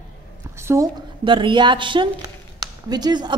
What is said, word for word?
So the reaction which is